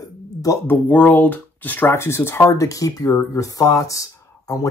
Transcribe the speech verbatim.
the, the world distracts you. So it's hard to keep your, your thoughts